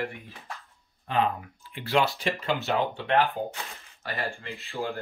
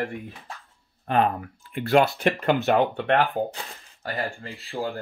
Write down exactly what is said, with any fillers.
the um, exhaust tip comes out, the baffle, I had to make sure that